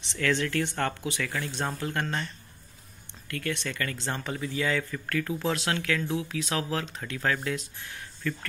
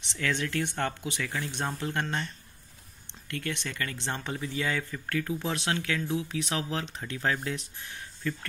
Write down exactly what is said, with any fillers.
As it is आपको second example करना है, ठीक है। सेकंड एग्जांपल भी दिया है, fifty to person can do piece of work thirty five days, fifty